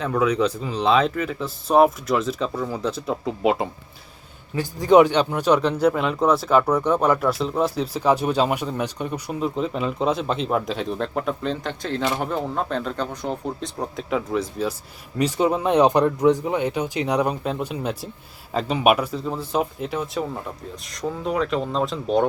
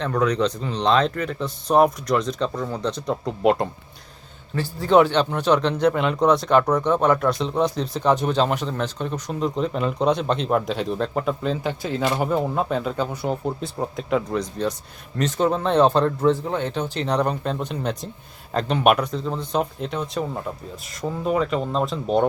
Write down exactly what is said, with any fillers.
Embroidery করা আছে, একদম লাইট ওয়েট একটা সফট জর্জেট কাপড়ের মধ্যে আছে টপ টু বটম। নিচের দিকে আপনার হচ্ছে অর্গানজা প্যানেল করা আছে, কাটওয়ার্ক করা, পালা টার্সেল করা, স্লিপসে কাজ হবে, জামার সাথে ম্যাচ করে খুব সুন্দর করে প্যানেল করা আছে। বাকি পার্ট দেখাই দেবো। ব্যাক পার্টটা প্লেন থাকছে, ইনার হবে অন্য প্যান্টের কাপড় সহ ফোর পিস প্রত্যেকটা ড্রেস বিয়ার্স মিস করবেন না এই অফারের ড্রেসগুলো। এটা হচ্ছে ইনার এবং প্যান্ট পাচ্ছেন ম্যাচিং একদম বাটার সিল্কের মধ্যে সফট। এটা হচ্ছে ওন্নাটা বিয়ার্স, সুন্দর একটা ওন্না পাচ্ছেন বড়